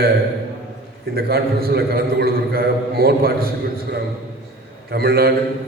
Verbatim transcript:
இந்த கான்ஃபரன்ஸில் கலந்து கொள்வதற்காக மோர் பார்ட்டிசிபெண்ட்ஸ் தமிழ்நாடு